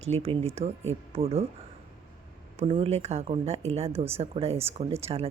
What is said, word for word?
ఇడ్లీ పిండితో ఎప్పుడు పునుగులే కాకుండా ఇలా దోశ కూడా వేసుకోండి, చాలా